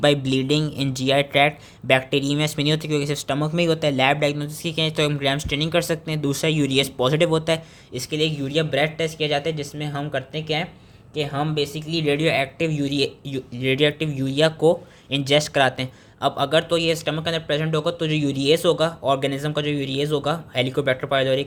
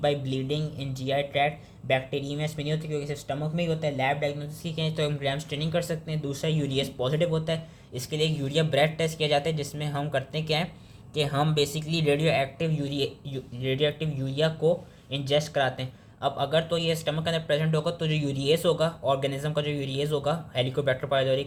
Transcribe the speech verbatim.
By bleeding in GI tract, बैक्टीरियमस में नहीं होती क्योंकि सिर्फ स्टमक में ही होता है। लैब डायग्नोसिस की कहें तो हम ग्राम स्टेनिंग कर सकते हैं। दूसरा यूरिया पॉजिटिव होता है, इसके लिए यूरिया ब्रेथ टेस्ट किया जाता है जिसमें हम करते हैं क्या है कि हम basically radio active urea radio active urea को इंजेस्ट कराते हैं। अब अगर तो ये स्टमक के अंदर प्रेजेंट होगा तो जो यूरिएस होगा ऑर्गेनिज्म का जो यूरिएस होगा हेलिकोबैक्टर पाइलोरी